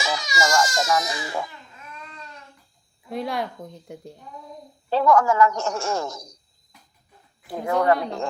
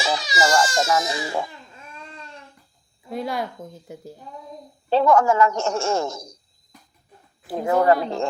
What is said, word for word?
Nawasan na nila. Kailan ko hitadi? Eh, mo na lang hiya. Ilo ra mi.